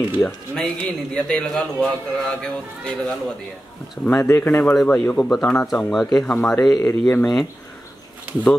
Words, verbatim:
दिया नहीं घी नहीं दिया, तेल का लुआ करा के वो तेल का लुआ दिया। अच्छा, मैं देखने वाले भाइयों को बताना चाहूँगा कि हमारे एरिए में दो